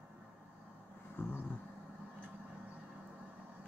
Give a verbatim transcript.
(no speech)